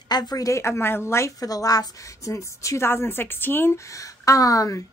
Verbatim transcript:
every day of my life for the last, since two thousand sixteen. Um,